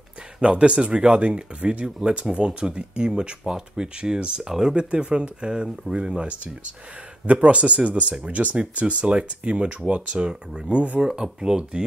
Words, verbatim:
Now, this is regarding video. Let's move on to the image part, which is a little bit different and really nice to use. The process is the same. We just need to select Image Water Remover, upload the